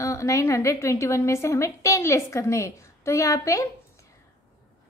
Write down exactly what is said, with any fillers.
nine hundred twenty one में से हमें टेन लेस करने हैं, तो यहाँ पे